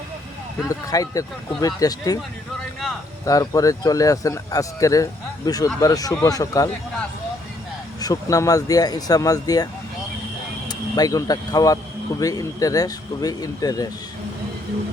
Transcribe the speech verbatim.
কিন্তু খাইতে খুবই টেস্টি। তারপরে চলে আসেন আজকের বৃহস্পতিবারের শুভ সকাল, শুকনা মাছ দিয়া ইসা মাছ দিয়া বাইগুনটা খাওয়া খুবই ইন্টারেস্ট খুবই ইন্টারেস্ট